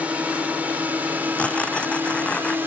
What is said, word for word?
(no speech)